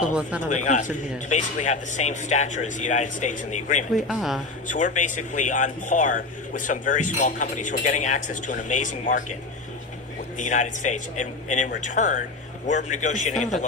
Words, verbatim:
going on to basically have the same stature as the United States in the agreement. We are. So we're basically on par with some very small companies who are getting access to an amazing market, the United States, and, and in return, we're negotiating at the